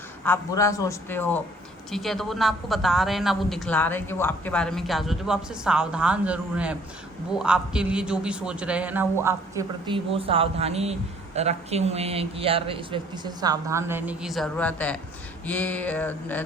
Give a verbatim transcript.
आप बुरा सोचते हो, ठीक है। तो वो ना आपको बता रहे हैं ना वो दिखला रहे हैं कि वो आपके बारे में क्या सोचते हैं। वो आपसे सावधान ज़रूर हैं, वो आपके लिए जो भी सोच रहे हैं ना वो आपके प्रति वो सावधानी रखे हुए हैं कि यार इस व्यक्ति से सावधान रहने की ज़रूरत है। ये